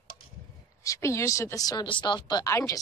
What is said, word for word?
Should be used to this sort of stuff, but I'm just